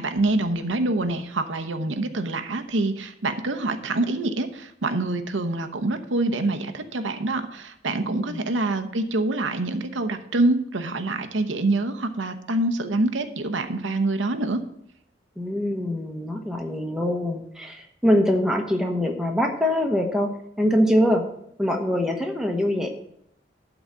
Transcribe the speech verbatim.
Bạn nghe đồng nghiệp nói đùa nè, hoặc là dùng những cái từ lạ thì bạn cứ hỏi thẳng ý nghĩa. Mọi người thường là cũng rất vui để mà giải thích cho bạn đó. Bạn cũng có thể là ghi chú lại những cái câu đặc trưng rồi hỏi lại cho dễ nhớ, hoặc là tăng sự gắn kết giữa bạn và người đó nữa. Ừm, note lại liền luôn. Mình từng hỏi chị đồng nghiệp ngoài Bắc á, về câu ăn cơm chưa? Mọi người giải thích rất là vui vẻ.